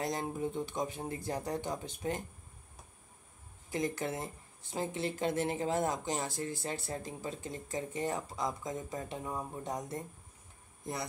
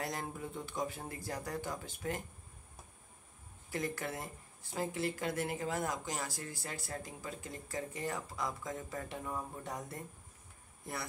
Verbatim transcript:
Mobile and Bluetooth का option दिख जाता है, तो आप इस पर क्लिक कर दें। इसमें क्लिक कर देने के बाद आपको यहाँ से रिसेट सेटिंग पर क्लिक करके आप आपका जो पैटर्न हो आप वो डाल दें। यहाँ